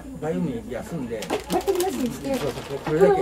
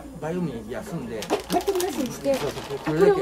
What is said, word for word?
バイオミン休んで。全くなしにして。これだけ。